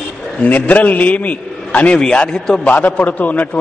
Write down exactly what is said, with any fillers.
నిద్రలేమి అనే వ్యాధితో బాధపడుతూ ఉన్నటువంటి